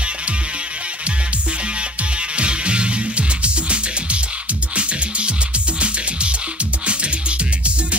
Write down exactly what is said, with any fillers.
(no speech)